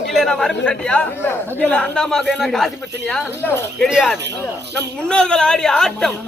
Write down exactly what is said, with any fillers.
இல்ல நான் மரபு சட்டியா இல்ல அந்த அம்மாவுக்கு என்ன காசி பிரச்சனையா கிடையாது. நம் முன்னோர்கள் ஆடிய ஆட்டம்